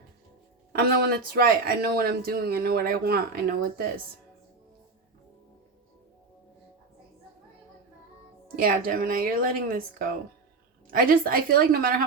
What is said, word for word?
I'm the one that's right. I know what I'm doing. I know what I want. I know what this. Yeah, Gemini, you're letting this go. I just, I feel like no matter how